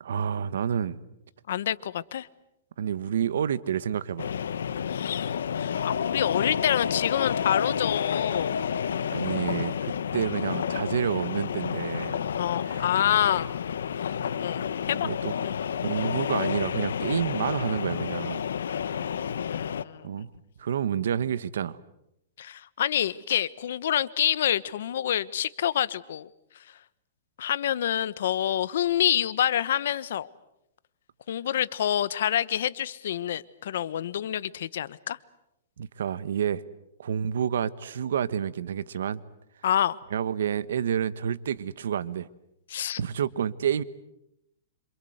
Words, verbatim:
아, 나는, 안 될 것 같아? 아니, 우리 어릴 때를 생각해봐. 아, 우리 어릴 때랑 지금은 다르죠. 아니, 그때 그냥 자재력 없는 때인데, 어, 아, 응, 해봐. 또 공부가 아니라 그냥 게임만 하는 거야, 그냥. 어? 그런 문제가 생길 수 있잖아. 아니, 이게 공부랑 게임을 접목을 시켜가지고 하면은 더 흥미 유발을 하면서 공부를 더 잘하게 해줄 수 있는 그런 원동력이 되지 않을까? 그러니까 이게 공부가 주가 되면 괜찮겠지만, 아, 내가 보기엔 애들은 절대 그게 주가 안 돼. 무조건 게임